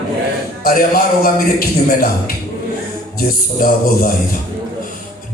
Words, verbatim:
aria marũgamire kinyume nake Jesu ndagũthaitha